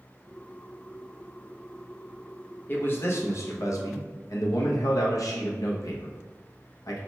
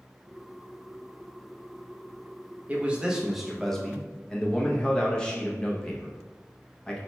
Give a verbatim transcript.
It was this, Mister Busby, and the woman held out a sheet of notepaper. I